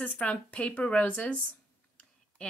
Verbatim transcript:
is from Paper Roses,